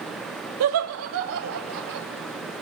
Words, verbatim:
(no speech)